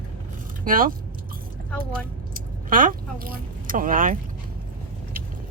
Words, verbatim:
Nhớ? Không quên. Hả? Không quên. Còn lại